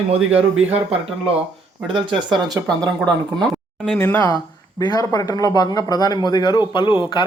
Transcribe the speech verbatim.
మోదీ గారు బీహార్ పర్యటనలో విడుదల చేస్తారని చెప్పి అందరం కూడా అనుకున్నాం. నిన్న బీహార్ పర్యటనలో భాగంగా ప్రధాని మోదీ గారు పలు